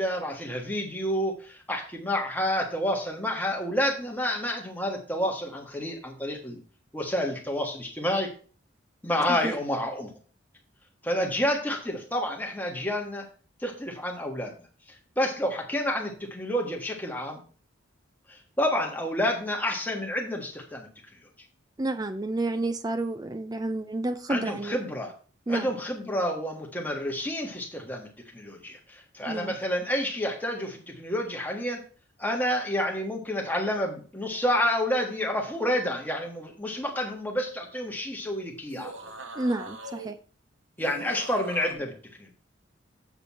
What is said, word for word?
ابعث لها فيديو، احكي معها، اتواصل معها. اولادنا ما ما عندهم هذا التواصل عن طريق عن طريق وسائل التواصل الاجتماعي معاي ومع امه. فالاجيال تختلف طبعا، احنا اجيالنا تختلف عن اولادنا. بس لو حكينا عن التكنولوجيا بشكل عام، طبعا اولادنا احسن من عندنا باستخدام التكنولوجيا. نعم، انه يعني صاروا عندهم عندهم خبره عندهم خبره نعم. عندهم خبره ومتمرسين في استخدام التكنولوجيا. فانا نعم. مثلا اي شيء يحتاجه في التكنولوجيا حاليا انا يعني ممكن اتعلمها بنص ساعه، اولادي يعرفوه ريدا، يعني مسبقا هم بس تعطيهم الشيء يسوي لك اياه. نعم صحيح. يعني اشطر من عندنا بالتكنولوجيا.